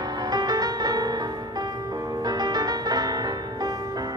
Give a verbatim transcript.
(no speech)